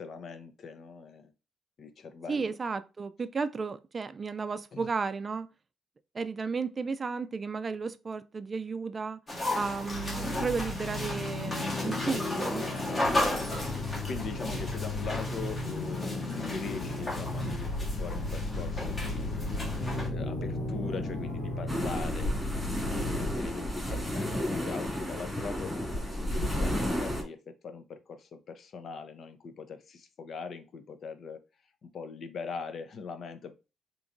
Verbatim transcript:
della mente, no, e il Sì, cervello. esatto. Più che altro, cioè, mi andavo a sfogare, no, eri talmente pesante che magari lo sport ti aiuta a, mhmm, proprio a liberare tutto. Quindi diciamo che se da un lato, uhm, riesci diciamo ad effettuare un percorso di, ehm, apertura, cioè quindi di parlare, dall'altro lato di effettuare un percorso personale, no, in cui potersi sfogare, in cui poter un po' liberare la mente